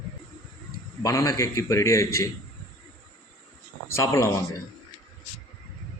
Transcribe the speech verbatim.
Banana cake இப்போ ready ஆகிடுச்சு, சாப்பிட்லாம் வாங்க.